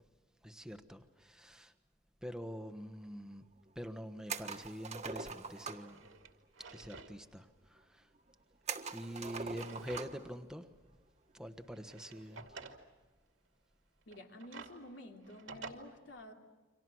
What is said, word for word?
es cierto. Pero, pero no, me parece bien interesante ese, ese artista. Y de mujeres de pronto, ¿cuál te parece así? Mira, a mí en su momento me había gustado